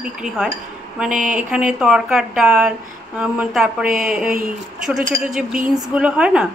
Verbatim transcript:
বিক্রি হয়, মানে এখানে তরকার ডাল, তারপরে এই ছোট ছোট যে বিনসগুলো হয় না